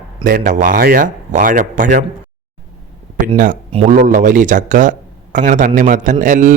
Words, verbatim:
വേണ്ട വാഴ, വാഴപ്പഴം, പിന്നെ മുള്ളുള്ള വലിയ ചക്ക, അങ്ങനെ തണ്ണിമത്തൻ എല്ലാം